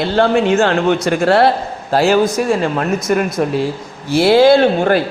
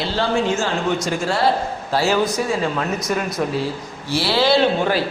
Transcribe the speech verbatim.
எல்லாமே நீ தான் அனுபவிச்சிருக்கிற, தயவு செய்து என்னை மன்னிச்சிருன்னு சொல்லி ஏழு முறை